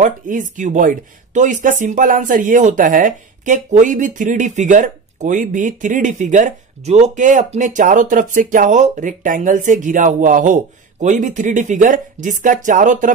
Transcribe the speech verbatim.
What is cuboid? तो इसका simple answer ये होता है कि कोई भी थ्री डी फिगर कोई भी थ्री डी फिगर जो कि अपने चारों तरफ से क्या हो, रेक्टेंगल से घिरा हुआ हो। कोई भी थ्री डी फिगर जिसका चारों तरफ